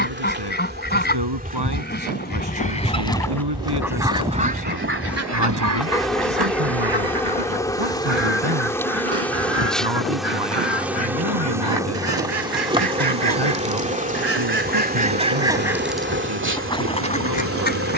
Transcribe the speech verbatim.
is that there's no replying to the questions inwardly addressed to others. When I do this, something more than comfortable can be revealed. The majority of life will allow me one day to fill the background with a few quick and easy ideas that will help me grow.